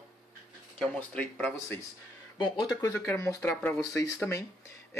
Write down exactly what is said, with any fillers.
que eu mostrei pra vocês. Bom, outra coisa que eu quero mostrar pra vocês também